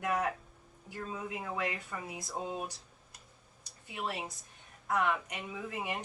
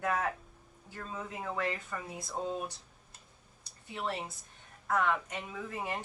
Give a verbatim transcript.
that you're moving away from these old feelings um, and moving into